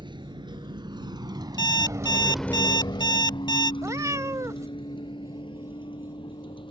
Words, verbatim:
(no speech)